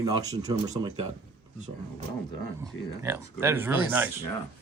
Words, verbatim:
oxygen to them or something like that. So well done. Gee, that yeah, that is really nice. Yeah.